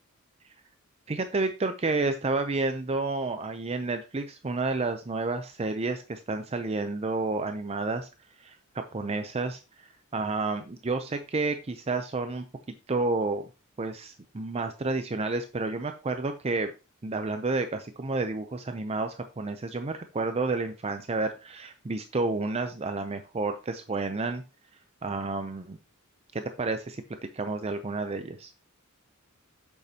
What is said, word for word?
Fíjate, Víctor, que estaba viendo ahí en Netflix una de las nuevas series que están saliendo animadas japonesas. Ah, yo sé que quizás son un poquito, pues, más tradicionales, pero yo me acuerdo que, hablando de casi como de dibujos animados japoneses, yo me recuerdo de la infancia haber visto unas, a lo mejor te suenan. Am, ¿Qué te parece si platicamos de alguna de ellas?